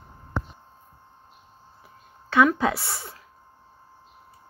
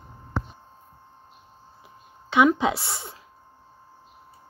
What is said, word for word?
Compass.